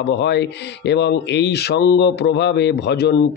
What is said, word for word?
হয় এবং এই সঙ্গ প্রভাবে ভজন